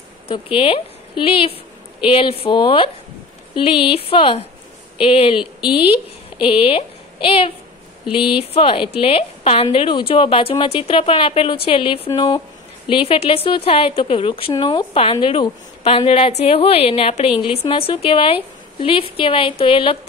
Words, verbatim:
तो के leaf. L for leaf. L E A F. Leaf એટલે પાંદડું. જો બાજુમાં ચિત્ર પણ આપેલું છે લીફનું. લીફ એટલે શું થાય તો કે વૃક્ષનું પાંદડું. પાંદડા જે હોય એને આપણે ઇંગ્લિશમાં શું કહેવાય? લીફ કહેવાય. તો એ લખતા